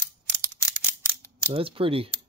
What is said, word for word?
So that's pretty